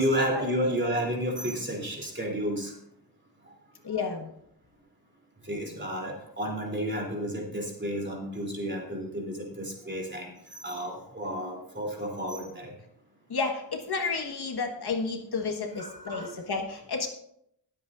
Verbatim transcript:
You have you are, you are having your fixed sch- schedules. Yeah. Phase uh, on Monday you have to visit this place, on Tuesday you have to visit this place, and uh, uh, for, for forward that. Yeah, it's not really that I need to visit this place, okay? It's